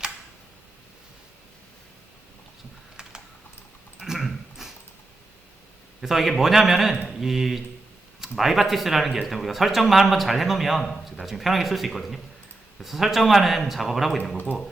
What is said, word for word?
그래서 이게 뭐냐면은 이 마이바티스라는 게 일단 우리가 설정만 한번 잘 해놓으면 나중에 편하게 쓸 수 있거든요. 그래서 설정하는 작업을 하고 있는 거고,